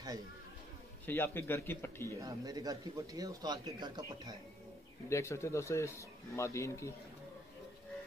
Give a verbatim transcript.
पट्ठा है। ये आपके घर की पट्टी है? हाँ, मेरे घर की पट्टी है, उस्ताद के घर का पट्ठा है। देख सकते हैं दोस्तों इस मादीन की